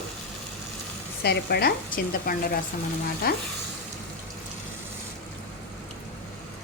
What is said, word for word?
సరిపడా చింతపండు రసం అన్నమాట.